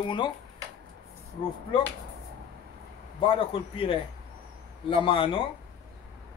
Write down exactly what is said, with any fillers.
uno, rufflo, vado a colpire la mano,